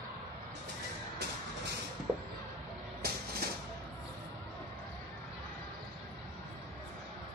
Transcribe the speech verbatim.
(no speech)